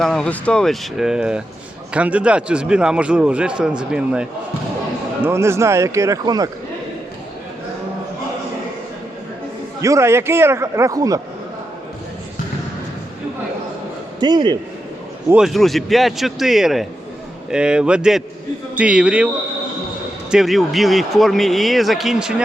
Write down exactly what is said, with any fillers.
Густович, кандидат у збірну, а можливо вже член збірної. Ну не знаю, який рахунок. Юра, який рахунок? Тиврів? Ось, друзі, п'ять-чотири веде Тиврів. Тиврів в білій формі і закінчення.